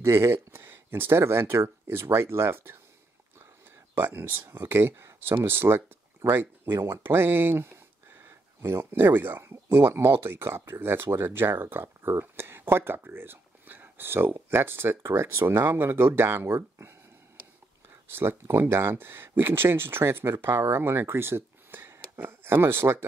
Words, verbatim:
to hit, instead of enter, is right left buttons. Okay, so I'm going to select right. We don't want plane. We don't. There we go. We want multi-copter. That's what a gyrocopter or quadcopter is. So that's set correct. So now I'm going to go downward. Select going down. We can change the transmitter power. I'm going to increase it. Uh, I'm going to select